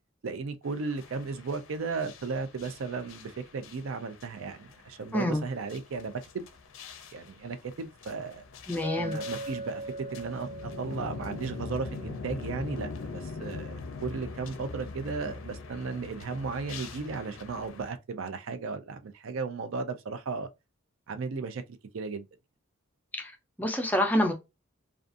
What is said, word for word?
تلاقيني كل كام أسبوع كده طلعت مثلًا بفكرة جديدة عملتها يعني، عشان برضه إمم. أسهِّل عليكِ أنا باكتب، يعني أنا كاتب ف تمام. ما ما فيش بقى فكرة إن أنا أط أطلّع ما عنديش غزارة في الإنتاج يعني لأ، بس كل كام فترة كده باستنى إن إلهام معيّن ييجي لي علشان أقعد بقى أكتب على حاجة والّا أعمل حاجة، والموضوع ده بصراحة عامل لي مشاكل كتيرة جدًا. بُص بصراحة أنا مت